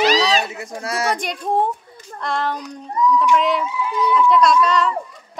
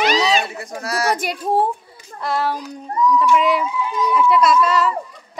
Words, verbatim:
দুটো জেঠু, তারপরে একটা কাকা,